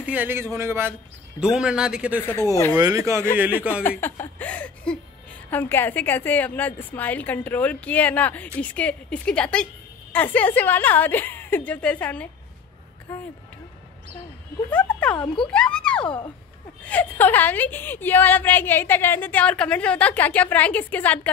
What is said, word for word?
थी एली के सोने के बाद दो मिनट ना दिखे तो इसका तो वो एली कहाँ गई एली कहाँ गई। हम कैसे कैसे अपना स्माइल कंट्रोल किए है ना, इसके इसके जाते ही ऐसे ऐसे वाला, और जब तेरे सामने कहाँ है बेटा, हमको क्या पता, हमको क्या पता। तो फैमिली ये वाला प्रैंक यही तक रहने थे, और कमेंट में बताओ क्या क्या प्रैंक इसके साथ